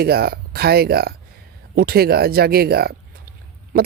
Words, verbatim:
खाएगा, उठेगा, जागेगा।